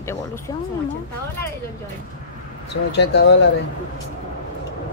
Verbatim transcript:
Devolución. Son ochenta dólares, John Joy. Son ochenta dólares.